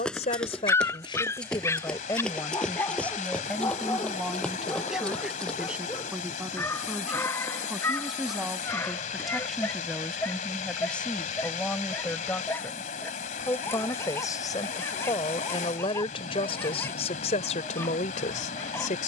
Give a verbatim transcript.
Satisfaction should be given by anyone who should steal anything belonging to the church, the bishop, or the other clergy, for he was resolved to give protection to those whom he had received along with their doctrine. Pope Boniface sent to Paul in a letter to Justus, successor to Mellitus, six